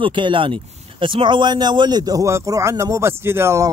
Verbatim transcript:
كيلاني. اسمعوا وين ولد، هو يقولوا عنه مو بس كذا